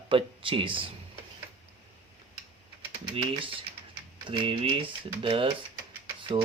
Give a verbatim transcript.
પચીસ, વીસ, ત્રેવીસ, દસ,